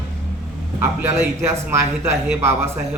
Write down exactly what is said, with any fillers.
आपल्याला इतिहास माहित आहे, बाबासाहेब